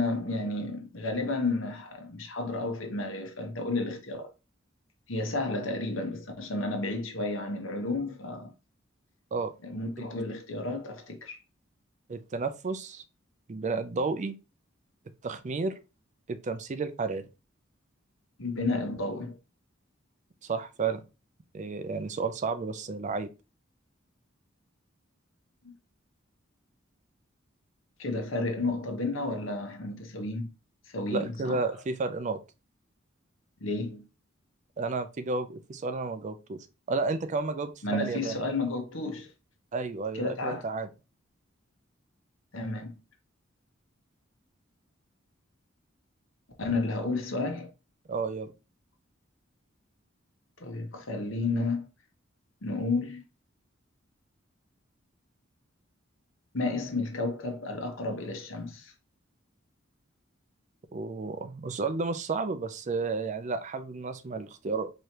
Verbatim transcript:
يعني غالبًا ح مش حاضرة أوي في دماغي، فأنت قُل لي الاختيارات. هي سهلة تقريبًا بس عشان أنا بعيد شوية عن العلوم، ف اه ممكن تقول لي اختيارات أفتكر. التنفس، البناء الضوئي، التخمير، التمثيل الحراري. البناء الضوئي. صح فعلا. إيه يعني سؤال صعب بس لعيب. كده فارق نقطة بيننا والّا إحنا متساويين؟ لا ساويين كده صح؟ في فرق نقط. ليه؟ انا في جاوب في سؤال انا ما جاوبتوش، آه لا انت كمان ما جاوبتش ما بتاع أنا في اليابان. سؤال ما جاوبتوش. ايوه ايوه كده لا كده تعادل. تعادل. تمام. أنا اللي هاقول السؤال؟ اه يلا. طيب خلّينا نقول ما اسم الكوكب الأقرب إلى الشمس؟ و- والسؤال ده مش صعب بس آه، يعني لا حابب ان أنا اسمع الاختيارات.